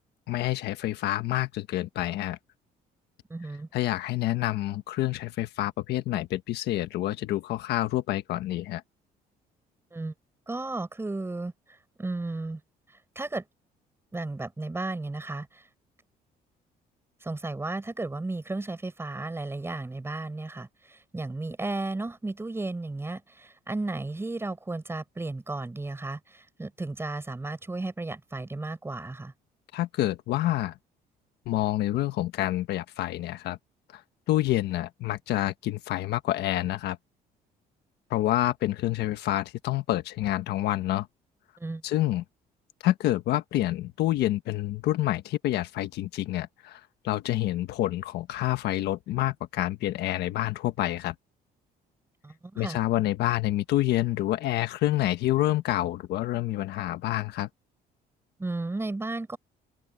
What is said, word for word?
ไม่ให้ใช้ไฟฟ้ามากจนเกินไปครับ อือฮึ ถ้าอยากให้แนะนำเครื่องใช้ไฟฟ้าประเภทไหนเป็นพิเศษ หรือว่าจะดูคร่าว ๆ ทั่วไปก่อนดีครับ? อืม ก็คือ อืม ถ้าเกิดแบ่งแบบในบ้าน อย่างเงี้ยนะคะ สงสัยว่าถ้าเกิดว่ามีเครื่องใช้ไฟฟ้าหลาย ๆ อย่างในบ้านเนี่ยค่ะ อย่างมีแอร์เนาะ มีตู้เย็น อย่างเงี้ย อันไหนที่เราควรจะเปลี่ยนก่อนดีอะคะ ล ถึงจะสามารถช่วยให้ประหยัดไฟได้มากกว่าอะค่ะ? ถ้าเกิดว่ามองในเรื่องของการประหยัดไฟเนี่ยครับ ตู้เย็นน่ะมักจะกินไฟมากกว่าแอร์นะครับ เพราะว่าเป็นเครื่องใช้ไฟฟ้าที่ต้องเปิดใช้งานทั้งวันเนาะ อืม ซึ่งถ้าเกิดว่าเปลี่ยนตู้เย็นเป็นรุ่นใหม่ที่ประหยัดไฟจริง ๆ อะ เราจะเห็นผลของค่าไฟลดมากกว่าการเปลี่ยนแอร์ในบ้านทั่วไปครับ อ๋อ ไมค่่ทราะ บว่าในบ้านเนี่ยมีตู้เย็น หรือว่าแอร์เครื่องไหนที่เริ่มเก่า หรือว่าเริ่มมีปัญหาบ้างครับ? อืม ในบ้านก็